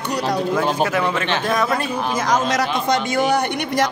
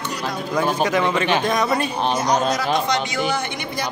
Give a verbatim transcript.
Lanjut, lanjut ke tema berikutnya apa nih? Punya Almeratu Fadilah. Ini punya